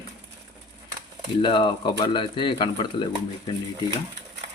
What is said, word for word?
ఇలా కవర్లో అయితే కనపడతలేవు మీకు నీట్గా.